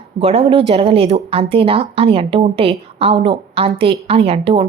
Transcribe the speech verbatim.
గొడవలు జరగలేదు అంతేనా అని అంటూ ఉంటే అవును అంతే అని అంటూ